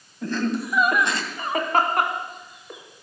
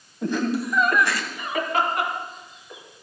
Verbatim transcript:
(no speech)